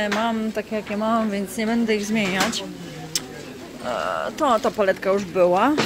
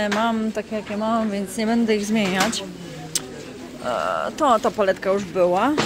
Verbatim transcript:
Mam takie jakie mam, więc nie będę ich zmieniać. To, to paletka już była.